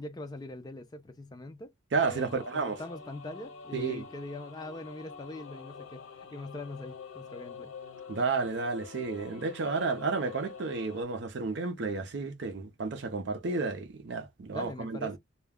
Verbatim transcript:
ya que va a salir el D L C precisamente. Claro, así nos preparamos. Mostramos pantalla y sí. que digamos, ah, bueno, mira esta build y no sé qué, y mostrarnos ahí nuestro gameplay. Dale, dale, sí. De hecho, ahora, ahora me conecto y podemos hacer un gameplay así, ¿viste? En pantalla compartida y nada, lo dale, vamos comentando.